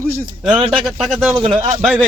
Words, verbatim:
টাকা টাকা দেওয়া লাগলো ভাই ভাই